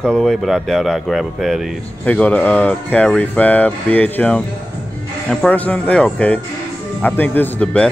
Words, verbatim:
colorway, but I doubt I'll grab a pair of these. Here go the uh, Cary Fab B H M. In person, they okay. I think this is the best.